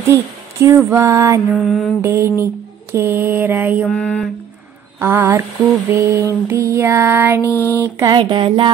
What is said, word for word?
ചിന്തിക്കുവാനുണ്ടെനിക്കേറെയും ആർക്കു വേണ്ടിയാണീ കടലാ